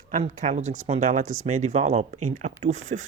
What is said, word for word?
Ankylosing spondylitis may develop in up to fifty